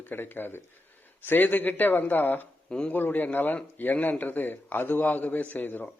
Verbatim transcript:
கிடைக்காது. செய்துகிட்டே வந்தா உங்களுடைய நலன் என்னன்றது அதுவாகவே செய்திடும்.